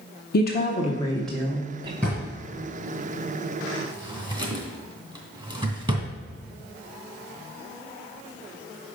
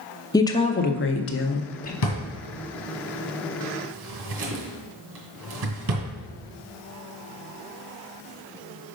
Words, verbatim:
You traveled a great deal.